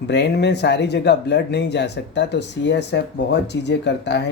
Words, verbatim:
brain में सारी जगह ब्लड नहीं जा सकता, तो सी एस एफ बहुत चीज़ें करता है